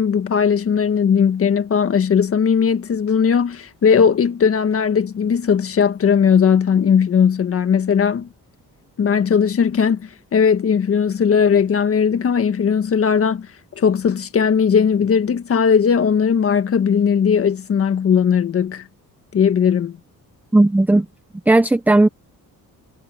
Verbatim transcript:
Bu paylaşımların linklerini falan aşırı samimiyetsiz bulunuyor ve o ilk dönemlerdeki gibi satış yaptıramıyor zaten influencerlar. Mesela ben çalışırken evet influencerlara reklam verirdik ama influencerlardan çok satış gelmeyeceğini bilirdik. Sadece onların marka bilinirliği açısından kullanırdık diyebilirim. Anladım. Gerçekten